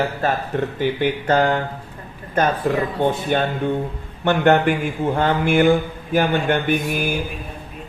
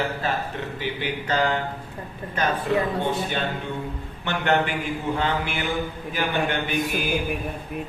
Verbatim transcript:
kader T P K, kader posyandu, mendampingi ibu hamil, yang mendampingi